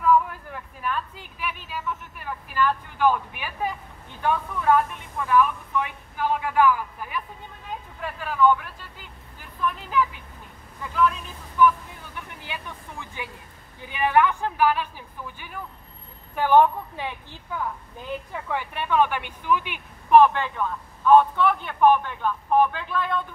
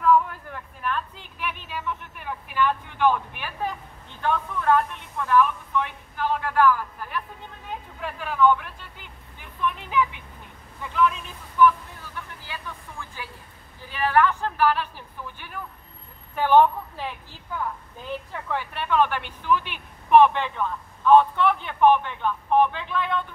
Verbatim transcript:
za obaveznoj vakcinaciji gde vi ne možete vakcinaciju da odbijete i to su uradili po nalogu svojih nalogodavaca. Ja se njima neću preterano obraćati jer su oni nebitni. Dakle, oni nisu sposobni da održe ni jedno suđenje. Jer je na našem današnjem suđenju celokupna ekipa veća koja je trebalo da mi sudi pobegla. A od kog je pobegla? Pobegla je od